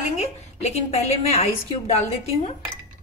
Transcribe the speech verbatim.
लेंगे, लेकिन पहले मैं आइस क्यूब डाल देती हूँ।